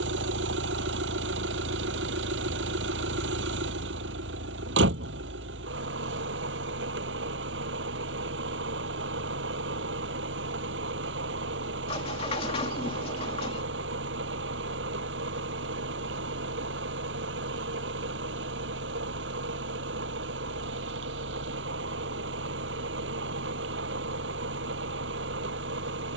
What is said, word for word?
(no speech)